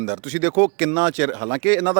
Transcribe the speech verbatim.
ਅੰਦਰ ਤੁਸੀਂ ਦੇਖੋ ਕਿੰਨਾ ਚਿਰ, ਹਾਲਾਂਕਿ ਇਹਨਾਂ ਦਾ